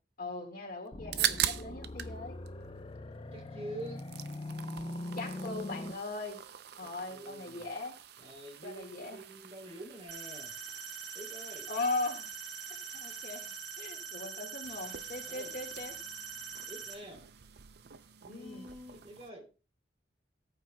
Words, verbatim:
Ừ, Nga là quốc gia có diện tích lớn nhất thế giới. Chắc chưa? Chắc luôn bạn ơi. Thôi, câu này dễ. Rồi, câu này dễ. Câu này đúng nè. Tiếp ơi. Ồ. Ok. Rồi, câu số một. Tiếp, tiếp, tiếp, tiếp. Tiếp nè. Ừ, tiếp ơi.